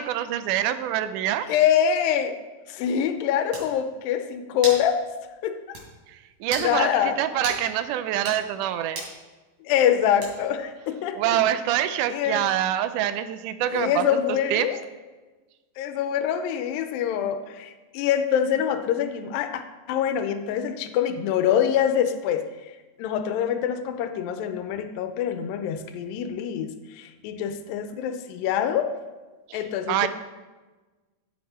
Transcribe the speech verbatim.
conocerse, ¿era el primer día? ¿Qué? Sí, claro, como que cinco horas. Y eso fue lo que hiciste para que no se olvidara de tu nombre. Exacto. Wow, estoy choqueada. O sea, necesito que me pases tus tips. Eso fue rapidísimo. Y entonces nosotros seguimos. Ah, ah, ah, bueno, y entonces el chico me ignoró días después. Nosotros obviamente nos compartimos el número y todo, pero no me volvió a escribir, Liz. Y yo, este desgraciado. Entonces. Ay.